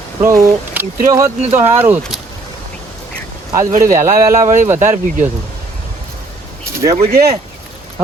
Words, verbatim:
ઉતર્યો હોત ને તો સારું હતું. આજ વળી વહેલા વહેલા વળી વધારે પીજો છું. દેબુજી